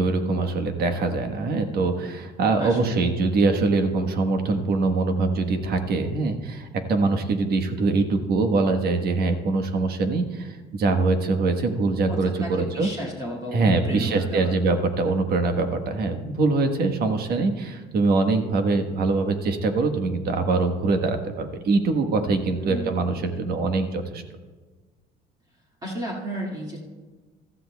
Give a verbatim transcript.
ওইরকম আসলে দেখা যায় না। হ্যাঁ? তো আ অবশ্যই আসলেই। যদি আসলে এরকম সমর্থনপূর্ণ মনোভাব যদি থাকে, হ্যাঁ? একটা মানুষকে যদি শুধু এইটুকুও বলা যায় যে, "হ্যাঁ, কোন সমস্যা নেই। যা হয়েছে, হয়েছে। ভুল যা অর্থাৎ করেছো, তাকে করেছো।" বিশ্বাস দেওয়া বা হ্যাঁ, বিশ্বাস অনুপ্রেরণা দেওয়ার দেওয়া। যে ব্যাপারটা, অনুপ্রেরণার ব্যাপারটা। হ্যাঁ, "ভুল হয়েছে, সমস্যা নেই। তুমি অনেকভাবে ভালোভাবে চেষ্টা করো। তুমি কিন্তু আবারও ঘুরে দাঁড়াতে পারবে।" এইটুকু কথাই কিন্তু হুম। একটা মানুষের জন্য অনেক যথেষ্ট। আসলে আপনার এই যে